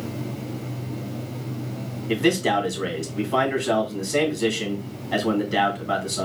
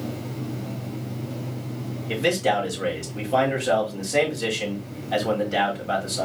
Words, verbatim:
If this doubt is raised, we find ourselves in the same position as when the doubt about the Son